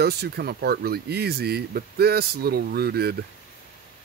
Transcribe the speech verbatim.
Those two come apart really easy, but this little rooted